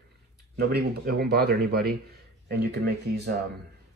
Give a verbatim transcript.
Nobody will, it won't bother anybody. And you can make these um,